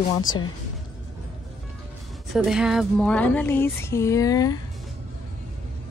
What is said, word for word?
He wants her. So they have more Annalise here.